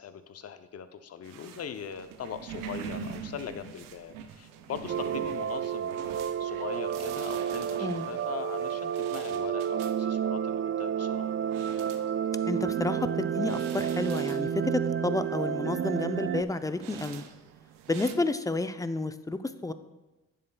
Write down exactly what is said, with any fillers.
ثابت وسهل كده توصلي له، زي طبق صغير أو سلة جنب الباب. برضه استخدمي منظم صغير كده أو علبة إمم. شفافة علشان تجمعي الورق أو الإكسسوارات اللي بتضيع بسرعة. أنت بصراحة بتدّيني أفكار حلوة، يعني فكرة الطبق أو المنظم جنب الباب عجبتني أوي. بالنسبة للشواحن والسلوك الصغ